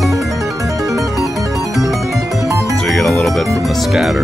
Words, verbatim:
So you get a little bit from the scatter.